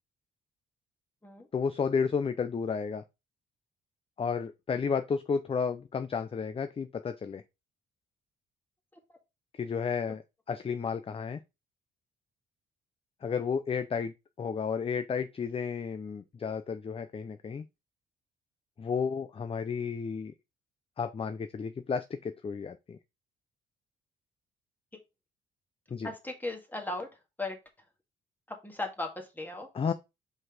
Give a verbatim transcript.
हुँ। तो वो सौ डेढ़ सौ मीटर दूर आएगा और पहली बात तो उसको थोड़ा कम चांस रहेगा कि पता चले कि जो है असली माल कहाँ है। अगर वो एयर टाइट होगा और एयर टाइट चीज़ें उम, ज़्यादातर जो है कहीं न कहीं वो हमारी आप मान के चलिए कि प्लास्टिक के थ्रू ही आती हैं। जी। प्लास्टिक इज़ अलाउड बट अपने साथ वापस ले आओ। हाँ,